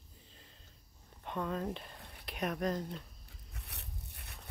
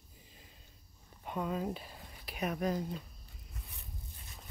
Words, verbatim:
Pond, cabin.